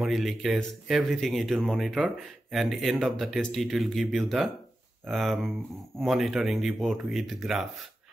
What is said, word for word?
memory leakage, everything it will monitor, and end of the test it will give you the um, monitoring report with graph.